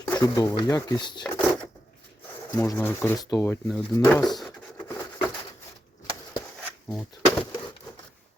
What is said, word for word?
чудова якість, можна використовувати не один раз. От.